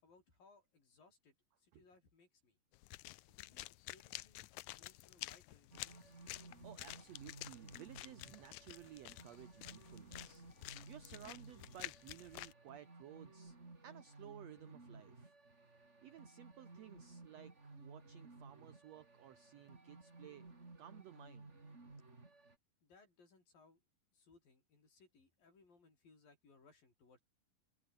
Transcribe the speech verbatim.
about how exhausted city life makes me. Shapes me in the right directions. Oh, absolutely. Villages naturally encourage mindfulness. You're surrounded by greenery, quiet roads, and a slower rhythm of life. Even simple things like watching farmers work or seeing kids play calm the mind. That doesn't sound soothing. In the city, every moment feels like you are rushing toward